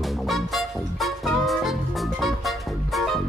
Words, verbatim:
(no speech)